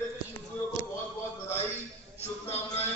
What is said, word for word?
बहुत बहुत बधाई, शुभकामनाएं।